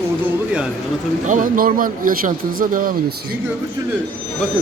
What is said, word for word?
Orada olur yani, anlatabildim mi? Ama normal yaşantınıza devam ediyorsunuz. Çünkü öbür türlü bakın